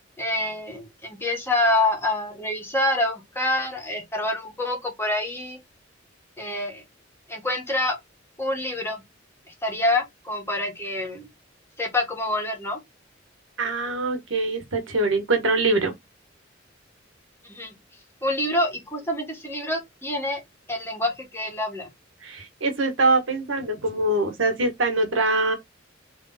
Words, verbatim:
eh, empieza a revisar, a buscar, a escarbar un poco por ahí, eh, encuentra un libro, estaría como para que sepa cómo volver, ¿no? Ah, ok, está chévere. Encuentra un libro. Ujú. Un libro, y justamente ese libro tiene el lenguaje que él habla. Eso estaba pensando, como, o sea, si está en otra,